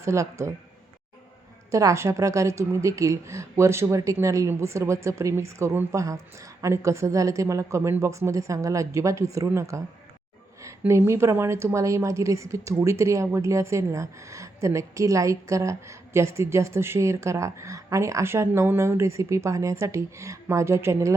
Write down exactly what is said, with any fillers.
असं लागतं. तर अशा प्रकारे तुम्ही देखील वर्षभर टिकणारं लिंबू सरबतचं प्रीमिक्स करून पहा आणि कसं झालं ते मला कमेंट बॉक्समध्ये सांगायला अजिबात विसरू नका. नेहमीप्रमाणे तुम्हाला ही माझी रेसिपी थोडी तरी आवडली असेल ना, तर नक्की लाईक करा, जास्तीत जास्त शेअर करा आणि अशा नवनवीन रेसिपी पाहण्यासाठी माझ्या चॅनलला